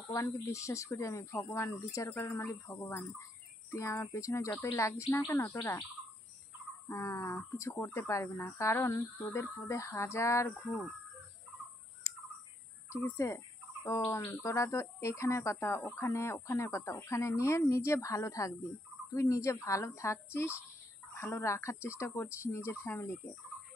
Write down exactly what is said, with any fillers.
ভগবানকে বিশ্বাস করি আমি, ভগবান বিচার করার মালিক ভগবান। তুই আমার পেছনে যতই লাগিস না কেন তোরা কিছু করতে পারবি না, কারণ তোদের পদে হাজার ঘু, ঠিক আছে? তো তোরা তো এখানের কথা ওখানে, ওখানের কথা ওখানে নিয়ে নিজে ভালো থাকবি। তুই নিজে ভালো থাকছিস, ভালো রাখার চেষ্টা করছিস নিজের ফ্যামিলিকে,